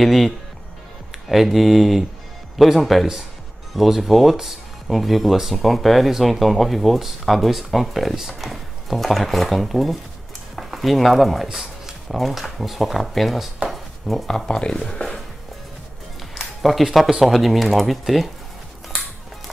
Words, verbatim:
Ele é de dois amperes, doze volts, um vírgula cinco amperes ou então nove volts a dois amperes. Então vou estar recolocando tudo e nada mais. Então vamos focar apenas no aparelho. Então aqui está, pessoal, o Redmi nove T.